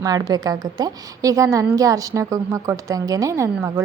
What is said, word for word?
ಮಾಡಬೇಕಾಗುತ್ತೆ. ಈಗ ನನಗೆ ಅರಿಶಿನ ಕುಂಕುಮ ಕೊಡ್ತಂಗೆ ನನ್ನ ಮಗಳು